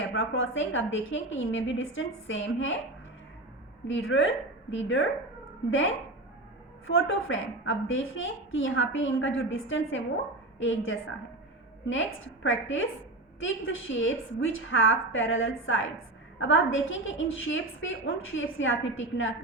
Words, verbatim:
Zebra crossing, अब देखें कि इनमें भी डिस्टेंस सेम है, leader leader then photo frame. अब देखें कि यहाँ पे इनका जो डिस्टेंस है वो एक जैसा है। Next practice, tick the shapes which have parallel sides. अब आप देखें कि इन शेप्स पे उन शेप्स पे आपने टिक